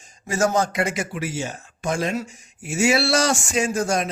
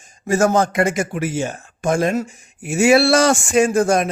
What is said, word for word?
விதமாக கிடைக்கக்கூடிய பலன் இதையெல்லாம் சேர்ந்துதானே